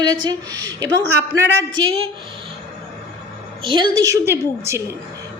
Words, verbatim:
চলেছে এবং আপনারা যে হেলথ ইস্যুতে ভুগছিলেন